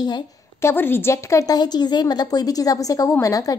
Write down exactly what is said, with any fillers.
है, क्या वो रिजेक्ट करता है चीज़ें, मतलब कोई भी चीज़ आप उसे कहो वो मना करता